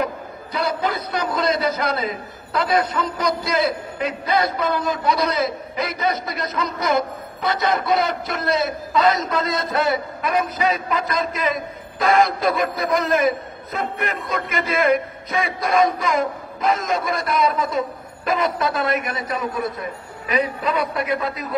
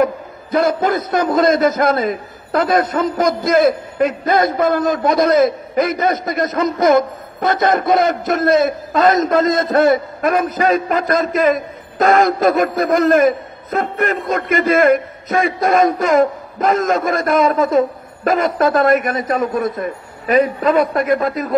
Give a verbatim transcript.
যারা পরিশ্রম করে দেশে আনে তাদের সম্পদ দিয়ে এই দেশ বানানোর বদলে এই দেশ থেকে সম্পদ পাচার করার জন্য আইন বানিয়েছে এবং সেই পাচারকে তদন্ত করতে বললে সুপ্রিম কোর্টকে দিয়ে সেই তদন্ত বন্ধ করে দেওয়ার মতো ব্যবস্থা তারা এখানে চালু করেছে। এই ব্যবস্থাকে বাতিল